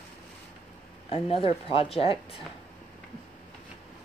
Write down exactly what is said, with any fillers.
another project